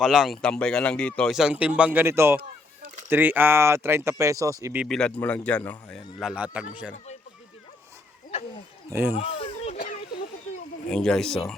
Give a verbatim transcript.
ka lang, tambay ka lang dito. Isang timbang ganito, thirty pesos, ibibilad mo lang dyan. No? Ayan, lalatag mo siya. Ayun. Ayun guys, so.